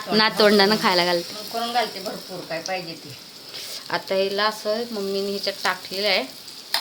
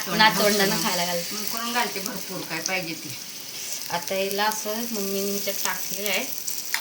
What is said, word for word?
नातवंडांना खायला घालते करून घालते भरपूर काय पाहिजे ती. आता याला असं मम्मीने ह्याच्यात टाकलेलं आहे